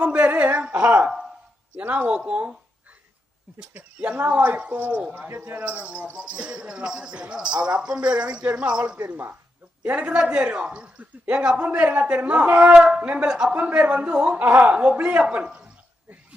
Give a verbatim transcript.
ಬೇರೆ என்ன ஓக்கும் என்ன வாய்க்கும் அவங்க அப்பன் பேர் எனக்கு தெரியுமா அவளுக்கு தெரியுமா எனக்கு தான் தெரியும் எங்க அப்பன் பேர் என்ன தெரியுமா நம்ம அப்பன் பேர் வந்து ஒப்ளி அப்பன்